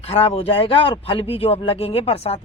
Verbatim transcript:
खराब हो जाएगा और फल भी जो अब लगेंगे बरसात